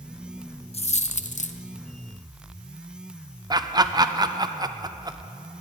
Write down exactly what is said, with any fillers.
(no speech)